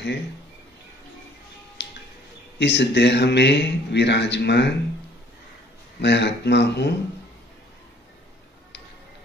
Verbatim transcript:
है। इस देह में विराजमान मैं आत्मा हूं।